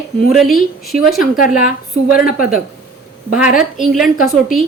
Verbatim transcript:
मुरली शिवशंकरला सुवर्ण पदक. भारत इंग्लंड कसोटी